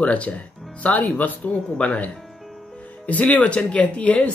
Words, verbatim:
रचा है, सारी वस्तुओं को बनाया है। इसलिए वचन कहती है